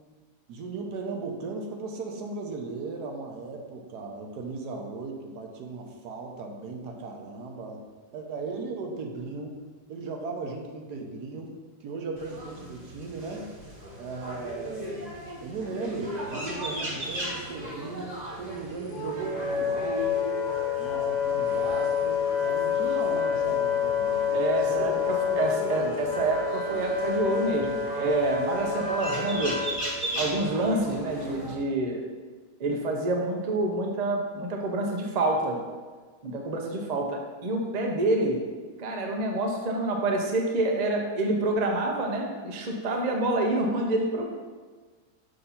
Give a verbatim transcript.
Juninho Pernambucano foi para a seleção brasileira, uma época, o camisa oito batia uma falta bem pra caramba. Era ele ou o Pedrinho? Ele jogava junto com o Pedrinho, que hoje é o presidente do time, né? É, eu me lembro, ele Essa época, essa, essa época foi a época de ouro mesmo. É, mas assim, eu estava vendo alguns lances, né, de, de... Ele fazia muito, muita, muita cobrança de falta. Muita cobrança de falta. E o pé dele, cara, era um negócio fenomenal. Parecia que era, ele programava, né, e chutava e a bola ia onde ele programava.